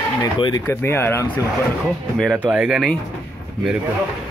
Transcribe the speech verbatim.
नहीं कोई दिक्कत नहीं है, आराम से ऊपर रखो, मेरा तो आएगा नहीं मेरे को।